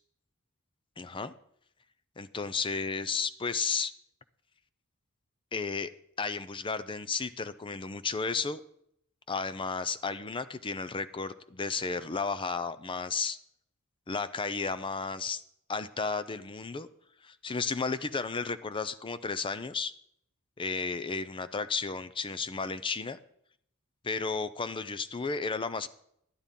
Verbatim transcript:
Ajá. Entonces, pues eh, ahí en Busch Garden sí te recomiendo mucho eso. Además, hay una que tiene el récord de ser la bajada más, la caída más alta del mundo. Si no estoy mal, le quitaron el récord hace como tres años eh, en una atracción, si no estoy mal, en China. Pero cuando yo estuve era la más